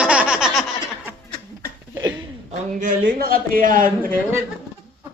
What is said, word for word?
Ang galing, naka three hundred.